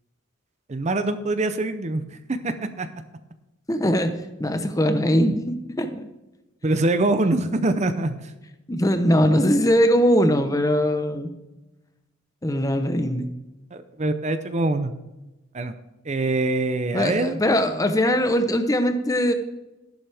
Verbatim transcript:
El maratón podría ser íntimo. No, ese juego no es. Pero se ve como uno. No, no, no sé si se ve como uno, pero. Pero no, no es indie. Pero está hecho como uno. Bueno, eh, a Pero, ver. pero al final, ult- últimamente.